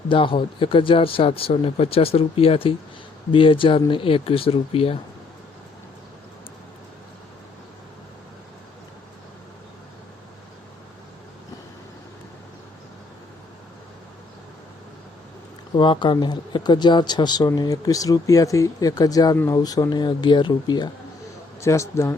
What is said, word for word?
દાહોદ એક હજાર સાતસો ને પચાસ રૂપિયાથી બે હજાર ને એકવીસ રૂપિયા, વાંકાનેર એક હજાર છસો ને એકવીસ રૂપિયાથી એક હજાર નવસો ને અગિયાર રૂપિયા, જસદણ